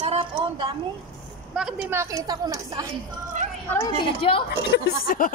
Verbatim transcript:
Sarap, oh, ang dami. Bakit di makita kung nasaan? Ano yung video?